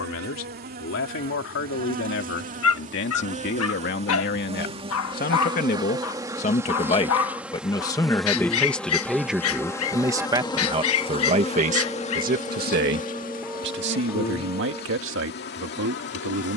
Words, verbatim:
tormentors, laughing more heartily than ever and dancing gaily around the marionette. Some took a nibble, some took a bite, but no sooner had they tasted a page or two than they spat them out with a wry face, as if to say, to see whether he might catch sight of a boat with a little